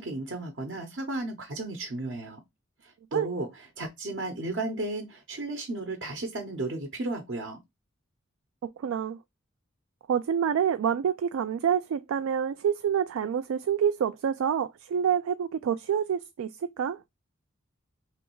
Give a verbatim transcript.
인정하거나 사과하는 과정이 중요해요. 정말? 또 작지만 일관된 신뢰 신호를 다시 쌓는 노력이 필요하고요. 그렇구나. 거짓말을 완벽히 감지할 수 있다면 실수나 잘못을 숨길 수 없어서 신뢰 회복이 더 쉬워질 수도 있을까?